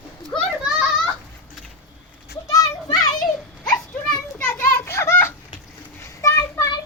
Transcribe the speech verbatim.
ঘুরবো chicken fry রেস্টুরেন্টে যে খাবো তারপর